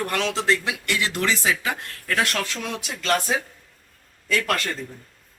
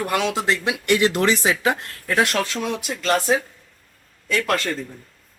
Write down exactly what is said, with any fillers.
ভালো মতো দেখবেন। এই যে দড়ির সাইডটা এটা সবসময় হচ্ছে গ্লাসের এই পাশে দিবেন,